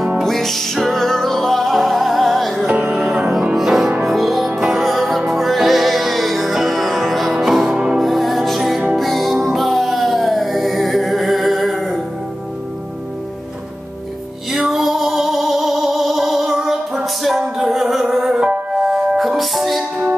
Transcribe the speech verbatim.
We sure lie, hope her prayer, magic beam my ear. If you're a pretender, come sit